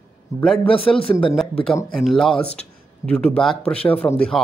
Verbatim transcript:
Blood vessels in the neck become enlarged due to back pressure from the heart.